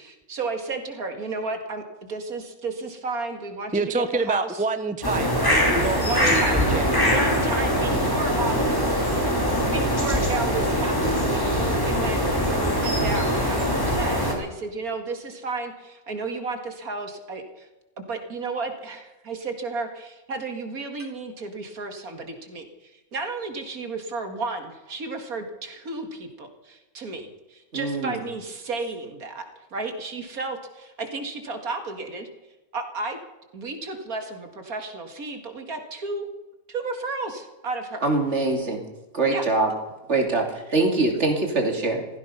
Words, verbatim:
So I said to her, you know what, I'm, this is this is fine. We want You're you to talking get the about house. one time. One time, Jen. One time before August, before down this house. And then down. And I said, you know, this is fine. I know you want this house. I, but you know what? I said to her, Heather, you really need to refer somebody to me. Not only did she refer one, she referred two people to me just mm. by me saying that, right? She felt, I think she felt obligated. I, I we took less of a professional fee, but we got two two referrals out of her. Amazing. Great yeah. job. Great job. Thank you. Thank you for the share.